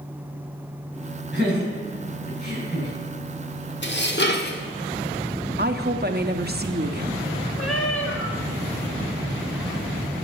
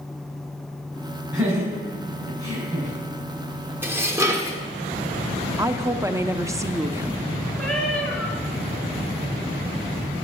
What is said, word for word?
I hope I may never see you again.